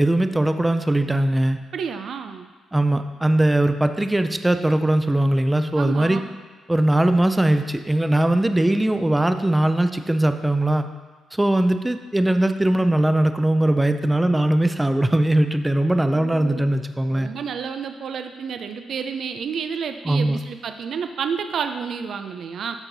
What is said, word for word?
எதுவுமே தொடக்கூடாதுன்னு சொல்லிட்டாங்க. அப்படியா? ஆமா. அந்த ஒரு பத்திரிக்கை அடிச்சுட்டா தொடக்கூடாதுன்னு சொல்லுவாங்க இல்லைங்களா? ஸோ அது ஆமா. மாரி ஒரு நாலு மாசம் ஆயிருச்சு. எங்க நான் வந்து டெய்லியும் ஒரு வாரத்துல நாலு நாள் சிக்கன் சாப்பிட்டவங்களா, ஸோ வந்துட்டு என்ன இருந்தாலும் திருமணம் நல்லா நடக்கணுங்கிற பயத்தினால நானுமே சாப்பிடாமயே விட்டுட்டேன். ரொம்ப நல்லவனா இருந்துட்டேன்னு வச்சுக்கோங்களேன். ரொம்ப நல்லவங்க போல இருக்குங்க ரெண்டு பேருமே. எங்க இதுல எப்படி ஆமா. அப்படி சொல்லி பார்த்தீங்கன்னா, இந்த பந்தக்கால் ஊனிருவாங்க இல்லையா?